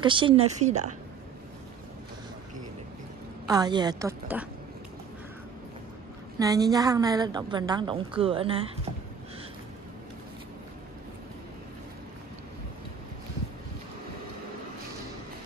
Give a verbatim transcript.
Sinne Fida. À, dạ, tốt ta. Này, như nhà hàng này là động, vẫn đang đóng cửa nè.